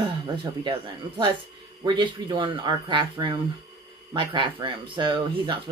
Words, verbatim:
let's hope he doesn't. And plus, we're just redoing our craft room, my craft room, so he's not supposed